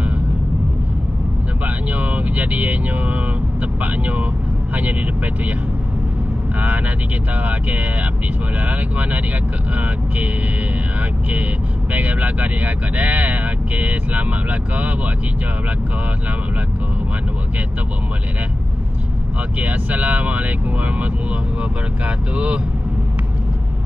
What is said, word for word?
Sebabnya kejadiannya tepatnya hanya di depan tu ya. Uh, nanti kita akan update semula lah ke mana adik kakak. Okey, okey. Bagai belakang adik kakak dah. Okey, selamat belakang, buat kerja belakang, selamat belakang. Mana buat kereta buat boleh dah. Okey, assalamualaikum warahmatullahi wabarakatuh.